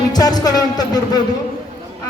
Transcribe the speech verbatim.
ವಿಚಾರಿಸ್ಕೊಳ್ಳೋ ಅಂಥದ್ದು ಇರ್ಬೋದು.